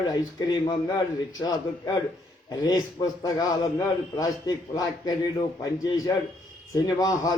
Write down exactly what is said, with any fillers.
ice cream అమ్మాడు, rickshaw తొక్కాడు, race పుస్తకాలు అన్నాడు, plastic ఫ్లాక్టరీలో పనిచేశాడు, సినిమా హాల్